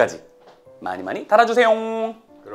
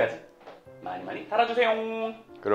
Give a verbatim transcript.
까지 많이 많이 달아주세요.